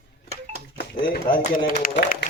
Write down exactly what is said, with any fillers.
ఇది రాజకీయ నాయకులు కూడా